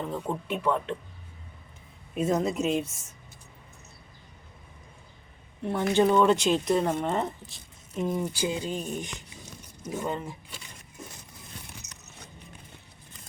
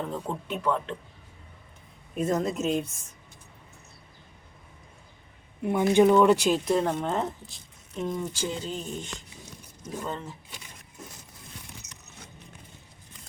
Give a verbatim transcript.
பாருங்கள், குட்டி பாட்டு. இது வந்து கிரேப்ஸ். மஞ்சளோடு சேர்த்து நம்ம சரி இது பாருங்கள்,